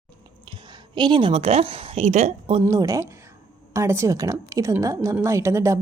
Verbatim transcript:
ഇനി നമുക്ക് ഇത് ഒന്നുകൂടെ അടച്ചു വെക്കണം. ഇതൊന്ന് നന്നായിട്ടൊന്ന് ഡബിൾ